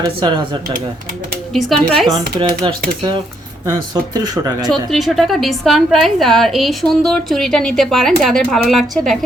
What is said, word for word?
সাড়ে চার হাজার টাকা ডিসকাউন্ট প্রাইস ডিসকাউন্ট প্রাইস আসতেছে ছত্রিশশো টাকা ছত্রিশশো টাকা ডিসকাউন্ট প্রাইস। আর এই সুন্দর চুড়িটা নিতে পারেন যাদের ভালো লাগছে। দেখেন